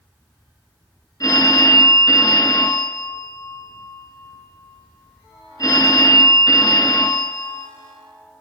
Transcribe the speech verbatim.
(no speech)